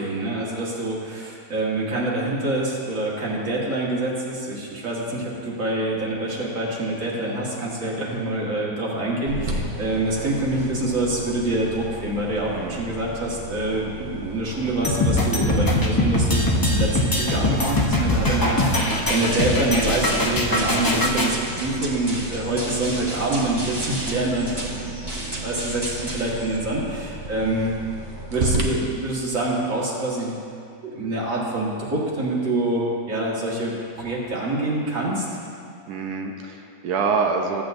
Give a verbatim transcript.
Ne? Also dass so ähm, keiner dahinter ist oder keine Deadline gesetzt ist. Ich, ich weiß jetzt nicht, ob du bei deiner Bachelorarbeit schon eine Deadline hast, kannst du ja gleich nochmal äh, drauf eingehen. Ähm, das klingt für mich ein bisschen so, als würde dir Druck fehlen, weil du ja auch schon gesagt hast, äh, in der Schule warst du, dass du oder bei den Personen, dass du die letzten vier Jahre machst. Deine Deadline, das heißt, du kannst Prüfung und äh, heute ist Sonntagabend, wenn ich jetzt nicht lerne, dann weißt du, setzt dich vielleicht in den Sand. Ähm, würdest, du, würdest du sagen, du brauchst quasi eine Art von Druck, damit du ja, solche Projekte angehen kannst? Ja, also